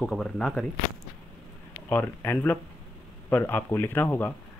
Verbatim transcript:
को कवर ना करें। और एनवलप पर आपको लिखना होगा